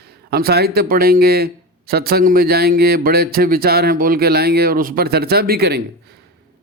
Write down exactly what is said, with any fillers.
हम साहित्य पढ़ेंगे, सत्संग में जाएंगे, बड़े अच्छे विचार हैं बोल के लाएंगे और उस पर चर्चा भी करेंगे।